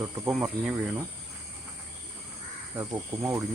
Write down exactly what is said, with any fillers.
തൊട്ടപ്പം മറിഞ്ഞ് വീണു. പൊക്കുമ്പോൾ ഒടിഞ്ഞു.